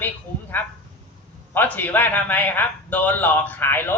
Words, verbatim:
ไม่คุ้มครับเพราะถือว่าทำไมครับโดนหลอกขายรถ